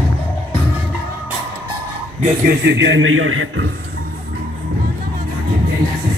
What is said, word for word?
Göz gözü görmüyor hep Rus.